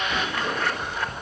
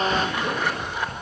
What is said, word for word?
(no speech)